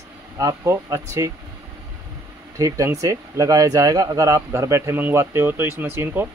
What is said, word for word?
आपको अच्छी ठीक ढंग से लगाया जाएगा अगर आप घर बैठे मंगवाते हो तो इस मशीन को।